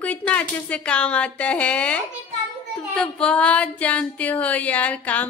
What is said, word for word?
को इतना अच्छे से काम आता है। तुम तो बहुत जानते हो यार काम